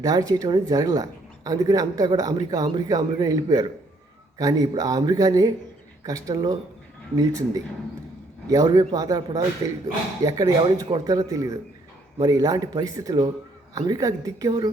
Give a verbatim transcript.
దాడి చేయటం అనేది జరగల. అందుకని అంతా కూడా అమెరికా అమెరికా అమెరికా వెళ్ళిపోయారు. కానీ ఇప్పుడు ఆ అమెరికానే కష్టంలో నిలిచింది. ఎవరి మీద ఆధారపడాలో తెలియదు, ఎక్కడ ఎవరి నుంచి కొడతారో తెలియదు. మరి ఇలాంటి పరిస్థితిలో అమెరికాకి దిక్కెవరు?